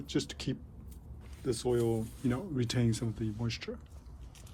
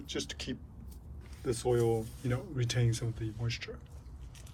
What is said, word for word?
just to keep the soil, you know, retain some of the moisture.